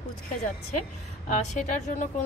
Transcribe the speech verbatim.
কুঁচকে যাচ্ছে, সেটার জন্য